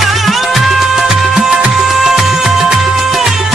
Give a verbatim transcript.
(no speech)